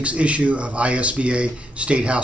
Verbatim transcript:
issue of I S B A State House